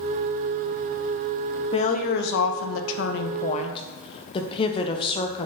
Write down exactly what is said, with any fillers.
Failure is often the turning point, the pivot of circumstance.